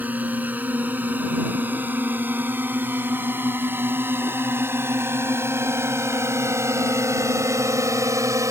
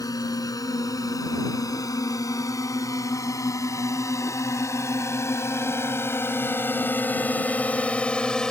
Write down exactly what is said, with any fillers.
(no speech)